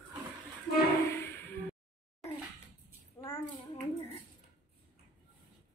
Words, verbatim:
Mom,